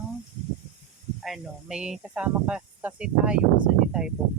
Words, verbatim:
Ano, may kasama kas kasi tayo so hindi tayo pu